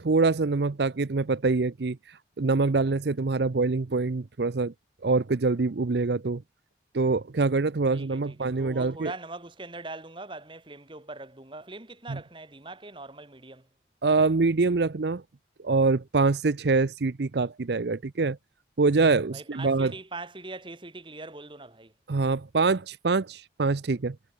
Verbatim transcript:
थोड़ा-सा नमक ताकि तुम्हें पता ही है कि नमक डालने से तुम्हारा बॉइलिंग पॉइंट थोड़ा-सा और क जल्दी उबलेगा तो। तो क्या करना थोड़ा-सा ठीक है, नमक ठीक है। पानी तो में वो डाल के थोड़ा नमक उसके अंदर डाल दूंगा, बाद में फ्लेम के ऊपर रख दूंगा। फ्लेम कितना रखना है, धीमा के नॉर्मल मीडियम? अ, मीडियम रखना और पाँच से छह सीटी काफ़ी रहेगा, ठीक है? हो जाए भाई उसके पाँच बाद सीटी, पाँच सीटी या छः सीटी क्लियर बोल दो ना भाई। हाँ, पाँच पाँच पाँच ठीक है।